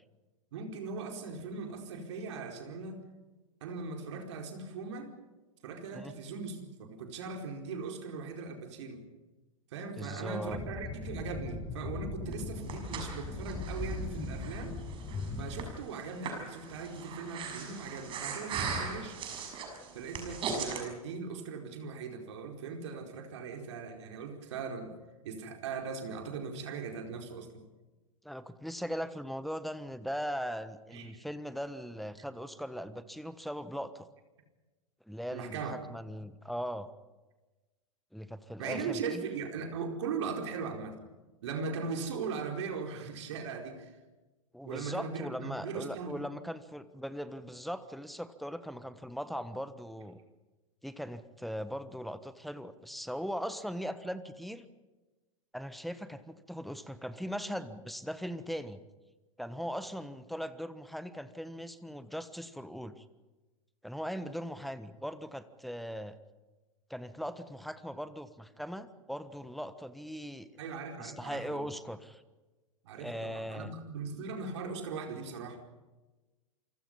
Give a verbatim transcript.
ممكن هو اصلا الفيلم مأثر فيا علشان انا انا لما اتفرجت على سنت اوف وومن اتفرجت عليها على مم. التلفزيون بالصدفه، ما كنتش اعرف ان دي الاوسكار الوحيده لالباتشينو. فاهم؟ فانا اتفرجت بالظبط. عليه كتير عجبني، ف... وانا كنت لسه في جديد مش بتفرج قوي يعني في الافلام، فشفته وعجبني قوي. شفت عادي كتير فيلم على التلفزيون وعجبني، بعد كده لما بسرش فلقيت لك آه، دي الاوسكار الباتشينو الوحيده، فقلت فهمت انا اتفرجت على ايه فعلا يعني. قلت فعلا يستحقها رسمي، اعتقد ما فيش حاجه كانت نفسه اصلا. انا كنت لسه جايلك في الموضوع ده، ان ده الفيلم ده اللي خد اوسكار لالباتشينو بسبب لقطة اللي هي المحاكمة المحكمه. ال- اه اللي كانت في مع اني الاخر مش شايف دي. يعني أنا هو كله لقطات حلوه عامه، لما كانوا بيسوقوا العربيه في الشارع دي، ولما كانوا وبالظبط، بيقابلوا ولما بيقابلوا ولما اصحابهم. كان في بال- بالظبط لسه كنت اقول لك لما كان في المطعم برضو، دي كانت برضو لقطات حلوة. بس هو اصلا ليه افلام كتير انا شايفها كانت ممكن تاخد اوسكار. كان في مشهد، بس ده فيلم تاني، كان هو اصلا طالع بدور محامي، كان فيلم اسمه جاستس فور اول. كان هو قايم بدور محامي برضو، كانت كانت لقطة محاكمة برضو في محكمة، برضو اللقطة دي ايوه عارف عارف تستحق عارفها طبعا. اوسكار. عارفها طبعا. انا آه بالنسبه لي من حوار اوسكار واحده دي بصراحه.